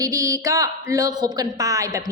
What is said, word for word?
ดีๆก็เลิกคบกันไปแบบ